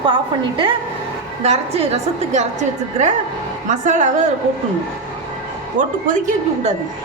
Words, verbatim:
Of பண்ணிவிட்டு கரைச்சி ரசத்துக்கு அரைச்சி வச்சுருக்கிற மசாலாவை போட்டுணும். போட்டு கொதிக்க வைக்கக்கூடாது.